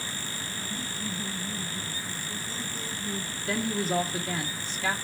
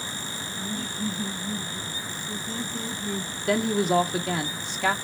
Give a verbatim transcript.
Then he was off again, scat